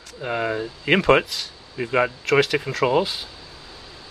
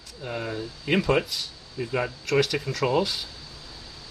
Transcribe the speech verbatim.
uh, inputs, we've got joystick controls,